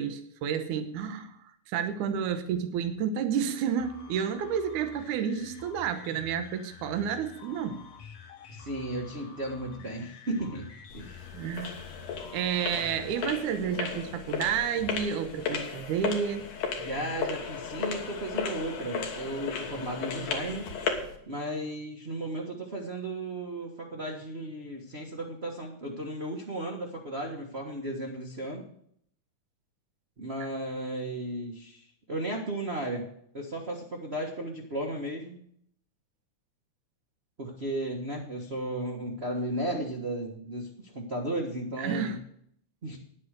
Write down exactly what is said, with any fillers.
Foi assim, sabe quando eu fiquei, tipo, encantadíssima? E eu nunca pensei que eu ia ficar feliz de estudar, porque na minha época de escola não era assim, não. Sim, eu te entendo muito bem. É, e você, você já fez faculdade ou pretende fazer? Já, já fiz sim, eu tô fazendo outra. Eu sou formado em design, mas no momento eu tô fazendo faculdade de ciência da computação. Eu tô no meu último ano da faculdade, eu me formo em dezembro desse ano, mas eu nem atuo na área. Eu só faço a faculdade pelo diploma mesmo, porque, né, eu sou um cara meio nerd da- dos, dos computadores, então